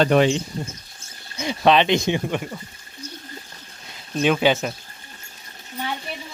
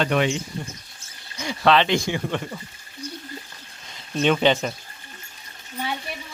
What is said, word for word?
ધોઈ ફાટી ગયું ન્યુ ફેશન માર્કેટ